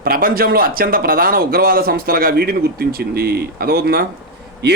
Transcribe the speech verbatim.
ప్రపంచంలో అత్యంత ప్రధాన ఉగ్రవాద సంస్థలుగా వీటిని గుర్తించింది. అదవుతుందా?